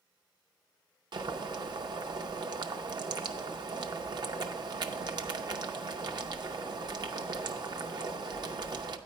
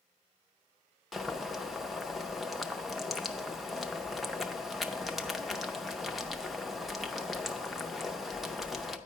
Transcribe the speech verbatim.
(no speech)